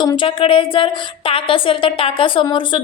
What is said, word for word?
तुमच्याकडे जर टाक असेल तर टाकासमोर सुद्धा